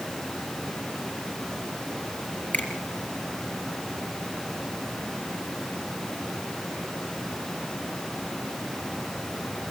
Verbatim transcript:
(no speech)